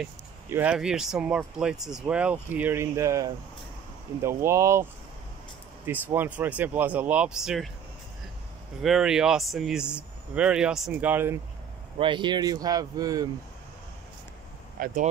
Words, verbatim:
You have here some more plates as well here in the in the wall. This one, for example, has a lobster. Very awesome. Is very awesome garden. Right here you have um, a dog.